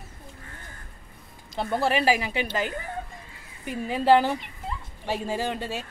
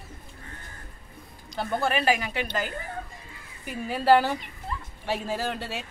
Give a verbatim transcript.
സംഭവം കുറേ ഉണ്ടായി, ഞങ്ങൾക്ക് ഉണ്ടായി. പിന്നെന്താണ് വൈകുന്നേരം കൊണ്ടത്